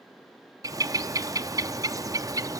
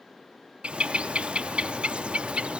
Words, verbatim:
(no speech)